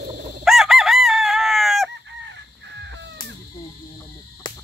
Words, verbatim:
(no speech)